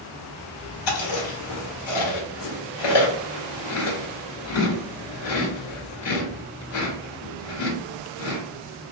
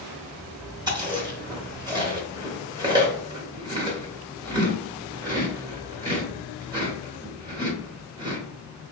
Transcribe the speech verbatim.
(no speech)